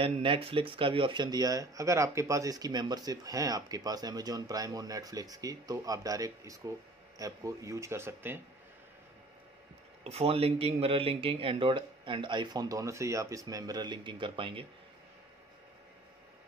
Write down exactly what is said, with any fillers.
Netflix का भी option दिया है। अगर आपके पास इसकी मेंबरशिप है, आपके पास अमेजॉन प्राइम और नेटफ्लिक्स की, तो आप डायरेक्ट इसको ऐप को यूज कर सकते हैं। Phone linking, mirror linking, Android and iPhone दोनों से ही आप इसमें मिरर लिंकिंग कर पाएंगे।